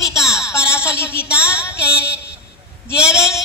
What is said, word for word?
para solicitar que lleven